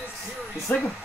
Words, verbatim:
It's like a